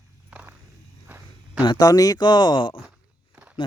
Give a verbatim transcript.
ตอนนี้ก็